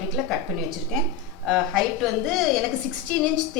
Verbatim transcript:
Cut பண்ணி வச்சுருக்கேன். Height வந்து எனக்கு சிக்ஸ்டீன் இன்ச்